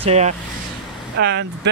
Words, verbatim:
here and